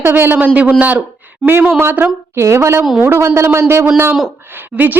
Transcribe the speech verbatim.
ఒక వేల మంది ఉన్నారు. మేము మాత్రం కేవలం మూడు వందల మందే ఉన్నాము. విజయ